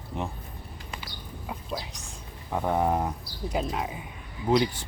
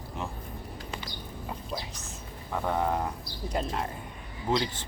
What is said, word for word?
No? Of course. Para... Ganar. Buliks